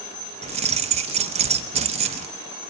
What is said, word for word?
(no speech)